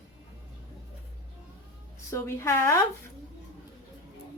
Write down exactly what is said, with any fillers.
So we have